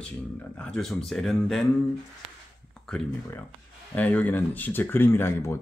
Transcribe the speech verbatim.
수 있는 아주 좀 세련된 그림이고요. 예, 여기는 실제 그림이라기보다